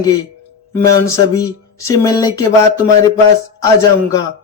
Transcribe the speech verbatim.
मैं उन सभी से मिलने के बाद तुम्हारे पास आ जाऊंगा।